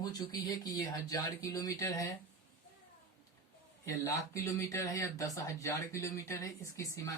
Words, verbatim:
हो चुकी है कि ये हजार किलोमीटर है या लाख किलोमीटर है या दस हजार किलोमीटर है, इसकी सीमा